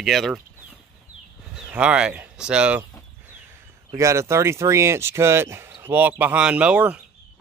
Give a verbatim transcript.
together. All right, so we got a thirty-three inch cut walk behind mower.